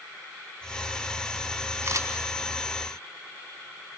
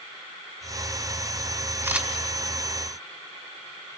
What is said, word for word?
(no speech)